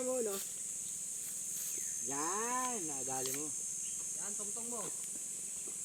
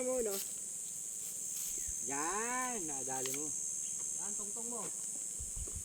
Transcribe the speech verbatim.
mo, no? Yan, nadali mo. Yan, tungtong mo.